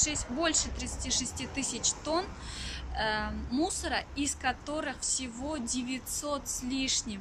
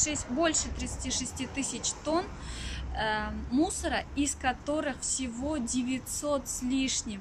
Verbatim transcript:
больше тридцати шести тысяч тонн э, мусора, из которых всего девятьсот с лишним